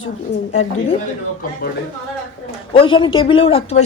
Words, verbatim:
এক দুদিন ওইখানে টেবিলেও রাখতে পারি।